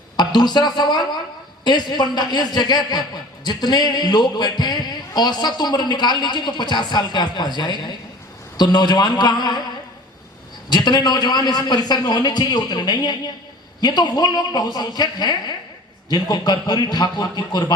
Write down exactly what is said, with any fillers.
अब दूसरा सवाल, इस पंडा इस जगह पर जितने लोग बैठे हैं औसत उम्र निकाल लीजिए तो पचास साल के आसपास जाएगा। तो नौजवान कहाँ है? जितने नौजवान इस परिसर में होने चाहिए उतने नहीं है। ये तो वो लोग बहुसंख्यक हैं जिनको कर्पूरी ठाकुर की कुर्बानी